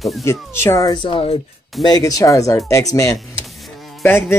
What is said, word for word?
But we get Charizard, Mega Charizard, X-Man. Back then,